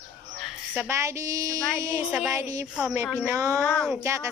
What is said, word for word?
สบายดีสบายดีพ่อแม่พี่น้องจ้า